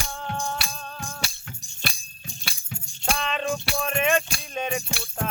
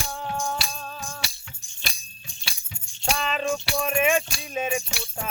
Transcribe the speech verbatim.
তার উপরে চিলের কুটা